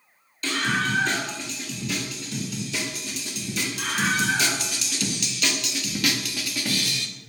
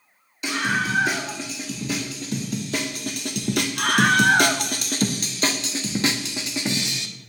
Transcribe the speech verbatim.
(no speech)